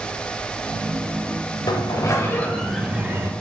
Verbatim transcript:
(no speech)